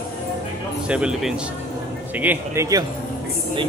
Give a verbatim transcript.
Civil Defense. Sige, thank you. Thank